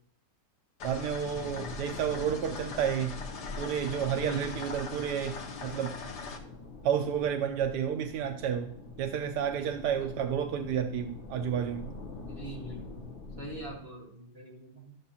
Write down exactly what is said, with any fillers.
बाद में वो जैसा वो रोड पर चलता है पूरे जो हरियाली रहती है उधर पूरे मतलब हाउस वगैरह बन जाते हैं, वो भी सीन अच्छा है। वो जैसे जैसे आगे चलता है उसका ग्रोथ होती जाती है आजू बाजू में। सही है आप